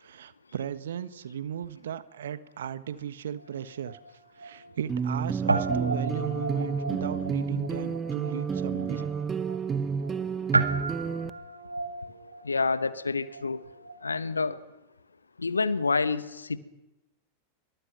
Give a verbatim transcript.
Presence removes the at- artificial pressure. It asks us to value moments without needing them to lead somewhere. Yeah, that's very true. And uh, even while sit